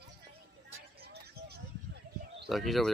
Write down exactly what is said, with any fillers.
再继续。